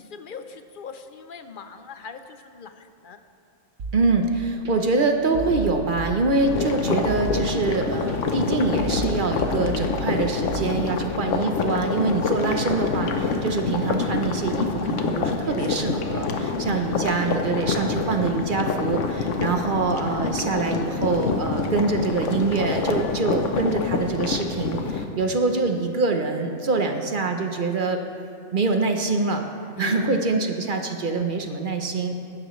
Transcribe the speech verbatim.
是没有去做，是因为忙啊，还是就是懒呢？嗯，我觉得都会有吧，因为就觉得就是，呃，毕竟也是要一个整块的时间要去换衣服啊，因为你做拉伸的话，就是平常穿那些衣服可能不是特别适合，像瑜伽你都得上去换个瑜伽服，然后呃下来以后呃跟着这个音乐就就跟着他的这个视频，有时候就一个人做两下就觉得没有耐心了，会坚持不下去，觉得没什么耐心。